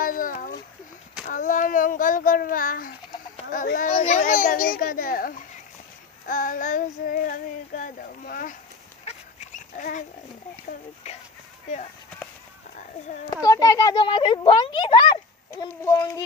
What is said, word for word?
আল্লাহ মঙ্গল করবা, আল্লাহ কামিকা দাও, আল্লাহ কামিকা দাও মা, কামিকা তো টাকা জমা করে ভঙ্গি ধর ভঙ্গি